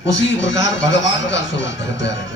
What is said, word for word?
उसी प्रकार भगवान का स्वरूप है प्यारे।